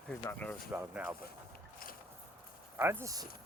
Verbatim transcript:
He's not nervous about it now, but I just